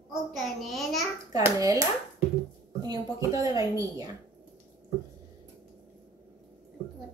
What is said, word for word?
O canela. Canela y un poquito de vainilla.